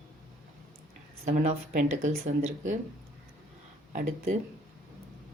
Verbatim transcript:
Seven of பென்டிகிள்ஸ் வந்திருக்கு. அடுத்து